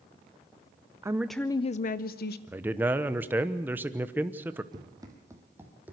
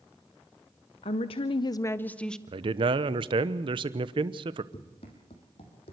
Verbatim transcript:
I'm returning His Majesty's... I did not understand their significance at first.